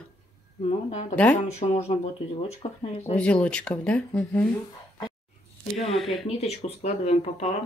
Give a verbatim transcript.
Ну да, так да? Там еще можно будет узелочков навязать. Узелочков, да? Угу. Берем опять ниточку, складываем пополам.